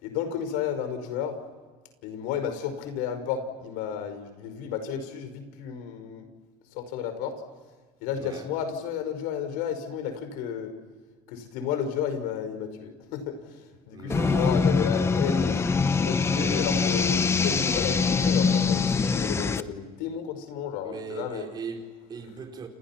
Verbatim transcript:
Et dans le commissariat, il y avait un autre joueur. Et moi, il m'a surpris derrière une porte. Il m'a, il, il, vu, il m'a tiré dessus. J'ai vite pu sortir de la porte. Et là, je dis à Simon, attention, il y a un autre joueur, il y a un autre joueur. Et Simon, il a cru que, que c'était moi, l'autre joueur, il m'a, il m'a tué. Du coup, je suis mort, j'avais la démon contre Simon, genre. Mais, là, mais... Et, et, et il peut te